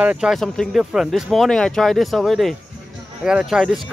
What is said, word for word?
I gotta try something different. This morning I tried this already. I gotta try this